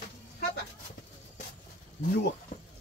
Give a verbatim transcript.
Hấp à? Nuộc.